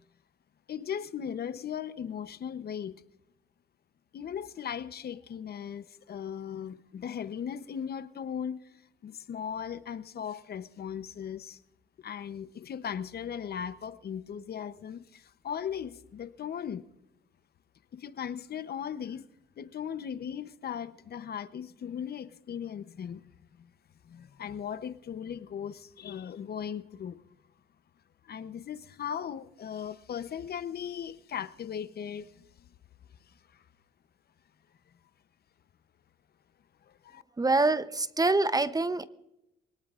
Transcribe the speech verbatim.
It just mirrors your emotional weight. Even a slight shakiness, uh, the heaviness in your tone, the small and soft responses, and if you consider the lack of enthusiasm, all these, the tone, if you consider all these, the tone reveals that the heart is truly experiencing and what it truly goes uh, going through. And this is how a person can be captivated. Well, still, I think